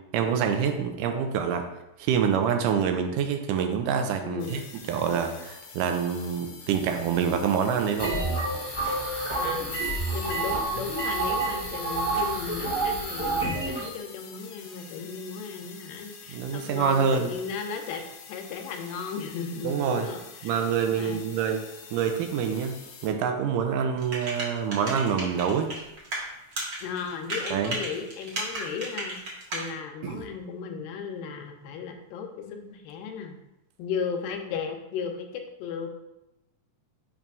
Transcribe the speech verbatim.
Em cũng dành hết, em cũng kiểu là khi mà nấu ăn cho người mình thích ấy, thì mình cũng đã dành hết kiểu là là tình cảm của mình vào cái món ăn đấy rồi. Nó sẽ ngon hơn, nó sẽ sẽ thành ngon. Đúng rồi, mà người mình người người thích mình nhé, người ta cũng muốn ăn món ăn mà mình nấu ấy. À, em có nghĩ em có nghĩ là món ăn của mình đó là phải là tốt cho sức khỏe nè, vừa phải đẹp vừa phải chất lượng.